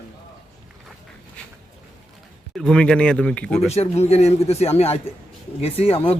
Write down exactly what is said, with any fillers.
ভূমিকা নিয়ে তুমি কি পুলিশের ভূমিকা নিয়ে আমি কইতেছি আমি গেছি আমার